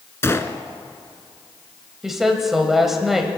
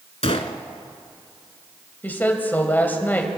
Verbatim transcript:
You said so last night.